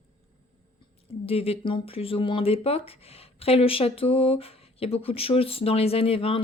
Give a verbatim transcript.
des vêtements plus ou moins d'époque. Après le château, il y a beaucoup de choses dans les années vingt.